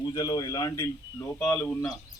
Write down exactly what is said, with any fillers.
పూజలో ఎలాంటి లోపాలు ఉన్నా